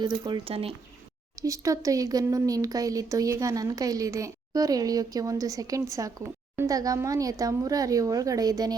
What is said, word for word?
ತೆಗೆದುಕೊಳ್ತಾನೆ. ಇಷ್ಟೊತ್ತು ಈ ಗನ್ನು ನಿನ್ನ ಕೈಲಿತ್ತು, ಈಗ ನನ್ನ ಕೈಲಿದೆ. ಶುಗರ್ ಎಳೆಯೋಕ್ಕೆ ಒಂದು ಸೆಕೆಂಡ್ ಸಾಕು ಅಂದಾಗ ಮಾನ್ಯತಾ ಮುರಾರಿ ಒಳಗಡೆ ಇದ್ದಾನೆ